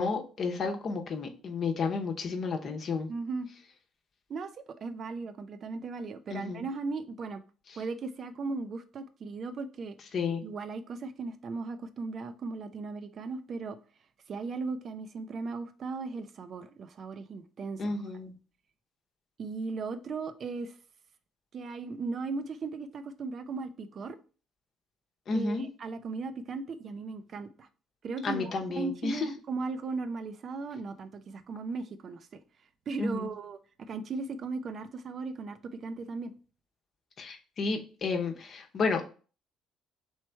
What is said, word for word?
no es algo como que me me llame muchísimo la atención. Ujú. No, sí, pues es válido, completamente válido, pero al Ujú. menos a mí, bueno, puede que sea como un gusto adquirido porque Sí, igual hay cosas que no estamos acostumbrados como latinoamericanos, pero si hay algo que a mí siempre me ha gustado es el sabor, los sabores intensos. ujú, Y lo otro es que hay, no hay mucha gente que está acostumbrada como al picor, eh, ujú. a la comida picante y a mí me encanta. Creo que A mí igual acá en también. Chile es como algo normalizado, no tanto quizás como en México, no sé, Ujú. pero acá en Chile se come con harto sabor y con harto picante también. Sí, em, bueno,